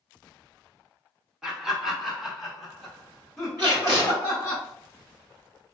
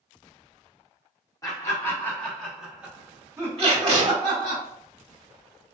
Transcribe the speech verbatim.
(no speech)